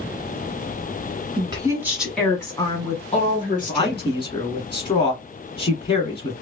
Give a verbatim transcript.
pinched Eric's arm with all her strength. I tease her with straw. She parries with